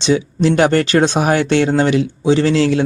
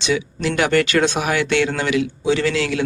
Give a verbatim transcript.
നിന്റെ അപേക്ഷയുടെ സഹായത്തെ ഇരുന്നവരിൽ ഒരുവനെയെങ്കിലും